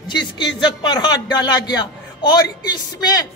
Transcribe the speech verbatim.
जिसकी इज्जत पर हाथ डाला गया। और इसमें